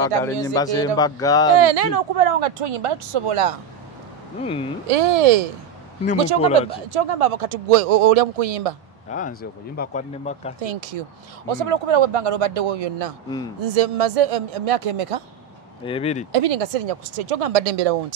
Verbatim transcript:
agala ennyimba z'embagga eh naye n'okubeerawo nga tuyimba tusobola eh kyogamba kati gwe olya mu kuyimba nze okuyimba kwannemaka thank you osobola okubeerawo ebbanga lobaddewo byonna nze maze emyaka emeka ebiri ebiri nga serinya ku stage kyogamba mbadde mbeerawo